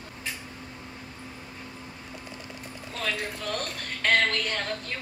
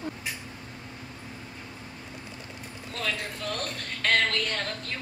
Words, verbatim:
Wonderful. And we have a few